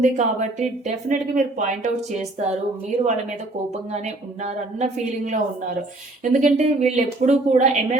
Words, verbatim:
కాబట్టి డెఫినెట్గా మీరు పాయింట్అవుట్ చేస్తారు. మీరు వాళ్ళ మీద కోపంగానే ఉన్నారు అన్న ఫీలింగ్లో ఉన్నారు. ఎందుకంటే వీళ్ళు ఎప్పుడూ కూడా ఎమ